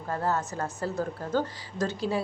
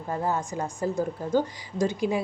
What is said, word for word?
కదా, అసలు అస్సలు దొరకదు. దొరికిన